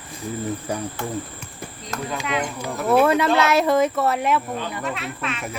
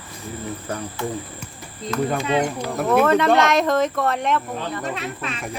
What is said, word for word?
มือสร้างพงมือสร้างพงโอ้น้ำลายเฮยก่อนแล้วปูนะเป็นคนขยัน